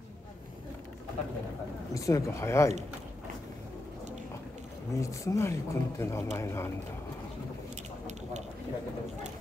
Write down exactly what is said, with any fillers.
三成君早い。三成君って名前なんだ。